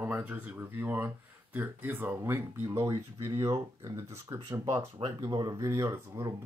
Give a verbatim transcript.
Online jersey review on. There is a link below each video in the description box, right below the video. There's a little